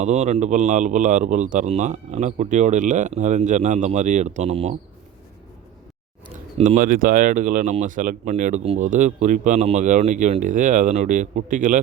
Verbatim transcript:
அதுவும் ரெண்டு பல் நாலு பல் ஆறு பல் தரம் தான். ஆனால் குட்டியோடு இல்லை, நிறைஞ்சனா அந்த மாதிரி எடுத்தோம். நம்ம இந்த மாதிரி தாயாடுகளை நம்ம செலக்ட் பண்ணி எடுக்கும்போது குறிப்பாக நம்ம கவனிக்க வேண்டியது அதனுடைய குட்டிகளை